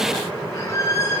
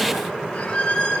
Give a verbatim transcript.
(no speech)